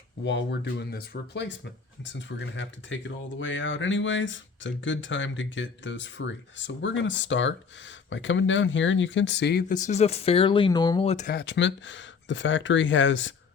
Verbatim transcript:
while we're doing this replacement. And since we're going to have to take it all the way out anyways, it's a good time to get those free. So we're going to start by coming down here, and you can see this is a fairly normal attachment. The factory has